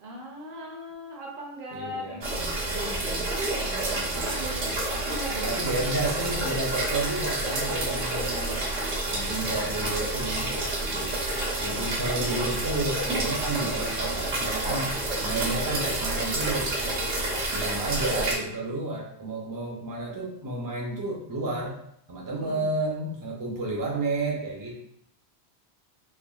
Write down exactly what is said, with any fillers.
Ah, apa enggak Iya. pengen bikin sendiri ya enggak aku aku nggak Nah, bikin biasanya aku sih punya pacar tuh sukanya kayak gitu. Hindari ini jadi kalau dulu tuh kayaknya kan kebanyakan mainnya kan kayak main tuh diam aja gitu keluar mau mau kemana tuh mau main tuh keluar sama temen sama kumpul di warnet kayak gitu